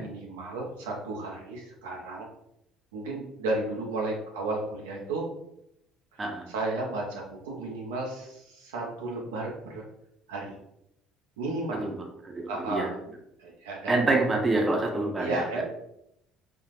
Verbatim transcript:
Minimal satu hari sekarang, mungkin dari dulu mulai awal kuliah itu Heeh. saya baca buku minimal satu lembar per hari, minimal. satu lembar per hari, iya. Heeh, ya dan Enteng berarti ya kalau satu lembar Iya, ya? dan